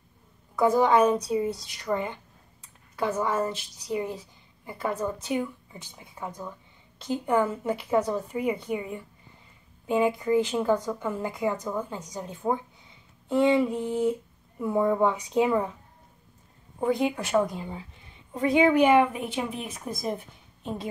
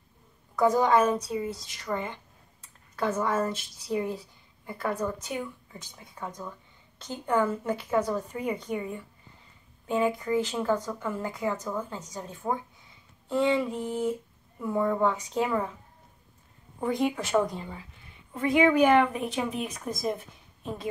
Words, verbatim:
Godzilla Island series Destroyer, Godzilla Island series Mechagodzilla two, or just Mechagodzilla, Ki um, Mechagodzilla three, or Kiryu, Bandai Creation Godzilla, um, Mechagodzilla nineteen seventy-four, and the Morbox Gamera. Over here, or Shell Gamera. Over here we have the H M V exclusive and Gear